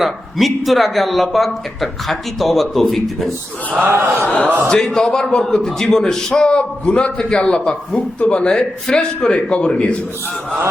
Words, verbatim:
মৃত্যুর আগে আল্লাহ পাক একটা খাঁটি তওবার তৌফিক দিবেন, যেই তওবার বরকতে জীবনের সব গুনাহ থেকে আল্লাহ পাক মুক্ত বানায় ফ্রেশ করে কবরে নিয়ে যাবেন।